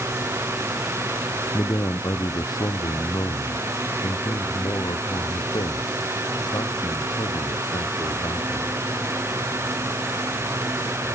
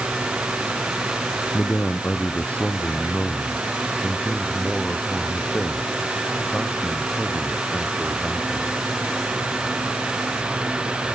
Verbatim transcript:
Madame uttered a slumbering moan, and turned more upon her face, clasping heavily at her back.